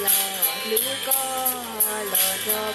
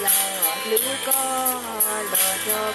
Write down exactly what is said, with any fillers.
lò lửa có lò cho